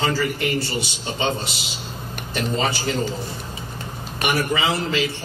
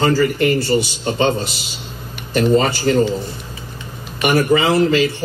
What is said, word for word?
hundred angels above us and watching it all, on a ground made